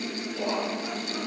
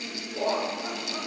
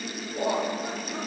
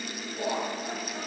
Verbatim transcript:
(no speech)